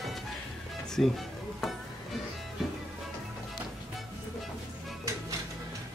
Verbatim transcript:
Sim.